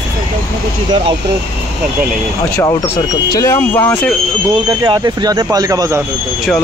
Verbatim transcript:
में कुछ इधर आउटर सर्कल है। अच्छा आउटर सर्कल, चले हम वहाँ से गोल करके आते फिर जाते पालिका बाजार। चलो।